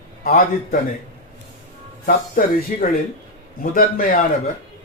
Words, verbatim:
ஆதித்தனே. சப்த ரிஷிகளில் முதன்மையானவர்